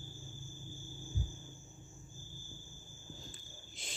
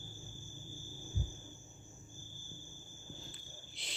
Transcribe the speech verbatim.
(no speech)